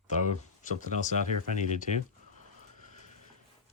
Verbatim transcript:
throw something else out here if I needed to.